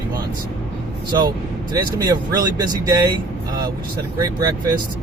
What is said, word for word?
months. So today's gonna be a really busy day. Uh, we just had a great breakfast.